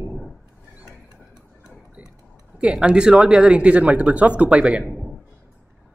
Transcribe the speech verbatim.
Okay, and this will all be other integer multiples of two pi by n.